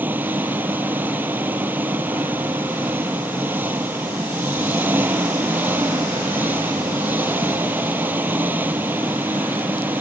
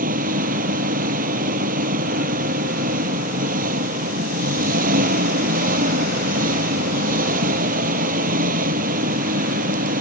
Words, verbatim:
(no speech)